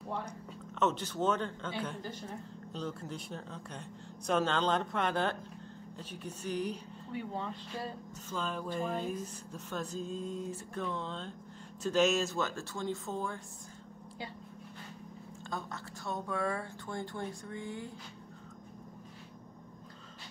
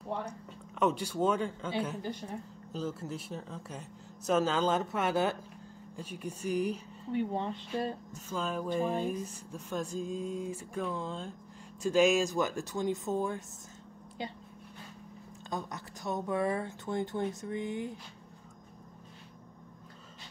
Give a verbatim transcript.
Water. Oh, just water? Okay. And conditioner. A little conditioner? Okay. So not a lot of product, as you can see. We washed it. The flyaways, twice. The fuzzies are gone. Today is what, the twenty-fourth? Yeah. Of October, twenty twenty-three.